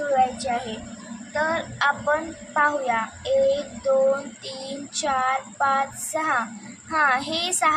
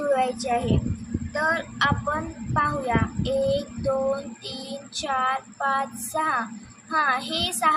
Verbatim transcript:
जुळवायचे आहे. तर आपण पाहूया, एक दोन तीन चार पाच सहा. हां हे सहा